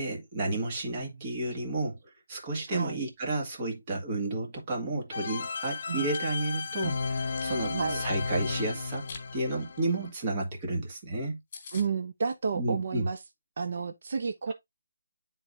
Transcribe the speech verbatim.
で、何もしないっていうよりも、少しでもはい。いいから、そういった運動とかも取りあ入れてあげると、そのはい。再開しやすさっていうのにも繋がってくるんですね。うん、だとうんうん。思います。あの、次こ